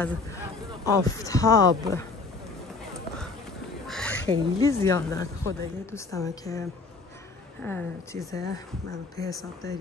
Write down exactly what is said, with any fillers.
آفتاب خیلی زیاده. خدایی دوستمه که چیزه من به حساب داری